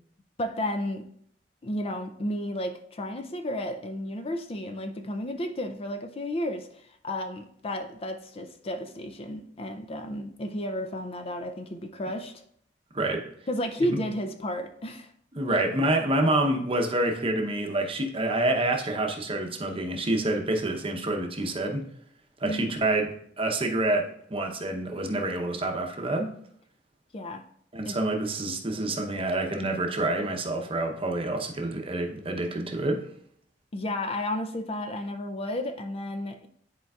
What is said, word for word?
but then, you know, me like trying a cigarette in university and like becoming addicted for like a few years. Um, that that's just devastation. And um, if he ever found that out, I think he'd be crushed. Right. Because like he did his part. Right. My my mom was very clear to me. Like she, I, I asked her how she started smoking, and she said basically the same story that you said. Like she tried a cigarette once and was never able to stop after that. Yeah. And so I'm like, this is this is something I, I can never try myself, or I would probably also get ad- addicted to it. Yeah, I honestly thought I never would, and then